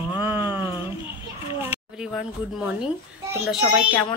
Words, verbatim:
Everyone good morning. তোমরা সবাই কেমন